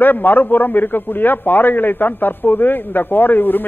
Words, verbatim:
மறுபுறம் இருக்கக்கூடிய பாறைகளைத்தான் தற்போது இந்த குவாரி உரிமை